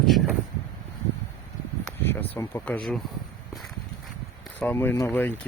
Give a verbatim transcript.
Зараз вам покажу самий новенький